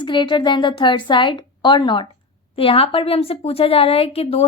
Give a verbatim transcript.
Greater than the third side और not. तो यहाँ पर भी हमसे पूछा जा रहा है कि दो